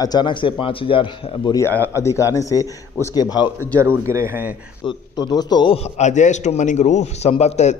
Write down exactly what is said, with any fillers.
अचानक से पाँच हज़ार बोरी अधिक आने से उसके भाव जरूर गिरे हैं। तो, तो दोस्तों अजय स्टोन मनी ग्रुप संभवतः